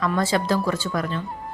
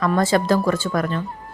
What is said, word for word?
അമ്മ ശബ്ദം കുറച്ചു പറഞ്ഞു.